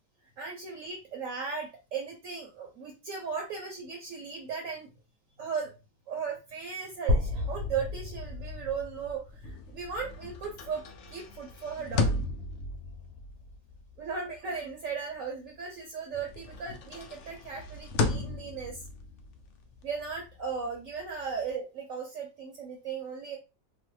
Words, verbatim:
And she will eat rat, anything, whichever, whatever she gets, she'll eat that, and her her face, her- how dirty she will be, we don't know. We want, we'll put food, keep food for her down. We'll not bring her inside our house because she's so dirty. Because we have kept our cat very cleanliness. We are not uh, given her uh, like outside things, anything. Only